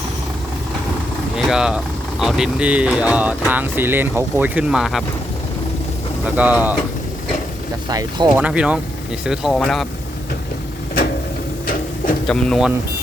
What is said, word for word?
นี่ก็เอาดินที่ทางสีเลนเขาโกยขึ้นมาครับแล้วก็จะใส่ท่อนะพี่น้องนี่ซื้อท่อมาแล้วครับจำนวน